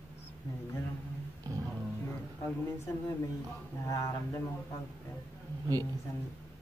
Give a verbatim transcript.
Yan lang. Uh, pag minsan ko may nararamdaman ko pag minsan